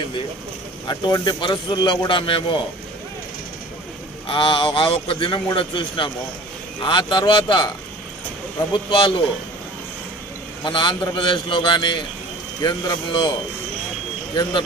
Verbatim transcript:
అటువంటి పరిస్థితుల్లో కూడా మేము ఆ ఒక్క దినం కూడా చూసినాము. ఆ తర్వాత ప్రభుత్వాలు మన ఆంధ్రప్రదేశ్లో కానీ కేంద్రంలో కేంద్ర